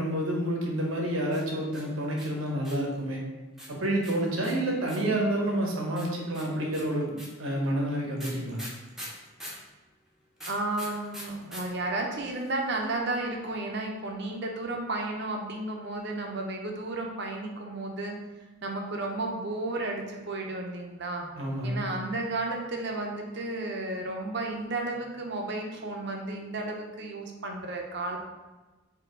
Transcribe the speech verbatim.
பண்ணும்போது உங்களுக்கு இந்த மாரி யாராச்சும் ஒருத்தங்க துணைக்கு இருந்தா நல்லா இருக்குமே! அப்படின்னு தோணுச்சா? இல்ல தனியா இருந்தாலும் நம்ம சமாளிச்சுக்கலாம் அப்படிங்கிற ஒரு அ மனநிலைக்கு வந்துட்டீங்களா? ஆ அ யாராச்சும் இருந்தா நல்லா தான் இருக்கும். ஏன்னா, இப்போ நீண்ட தூரம் பயணம் அப்படிங்கும்போது, நம்ம வெகு தூரம் பயணிக்கும்போது, நமக்கு ரொம்ப போர் அடிச்சு போயிடும் இல்லைங்களா? ஆமாங்க. ஏன்னா, அந்த காலத்துல வந்துட்டு ரொம்ப இந்த அளவுக்கு மொபைல் ஃபோன் வந்து இந்த அளவுக்கு யூஸ் பண்ற காலம்